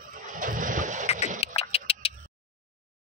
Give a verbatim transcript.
(no speech)